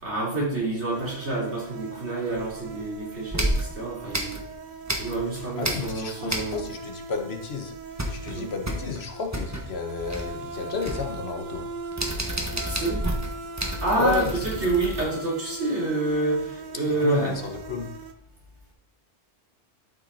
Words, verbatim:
Ah, en fait, ils auraient pas cherché à se battre comme des kunai, à lancer des, des fléchettes, et cetera. Enfin, ils auraient juste ramené son... Si je te dis pas de bêtises, je te dis pas de bêtises, je crois qu'il y, y a déjà des armes dans Naruto. C'est... Ah, ouais. Peut-être que oui. Attends, tu sais... Euh... euh... Ouais, une sorte de clone.